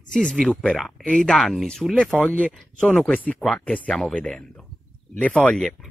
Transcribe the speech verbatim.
si svilupperà e i danni sulle foglie sono questi qua che stiamo vedendo. Le foglie